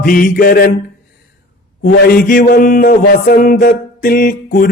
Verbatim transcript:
ഭീകരൻ വൈകി വന്ന വസന്തത്തിൽ കുരു